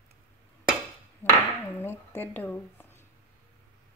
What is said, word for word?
and make the dough.